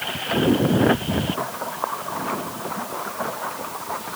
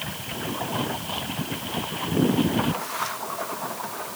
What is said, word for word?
(no speech)